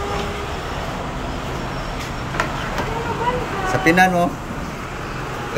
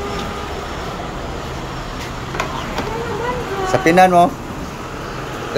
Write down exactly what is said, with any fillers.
Sa tinan mo.